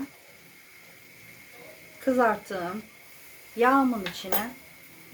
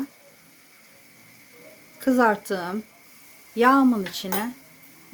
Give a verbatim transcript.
kızarttığım yağımın içine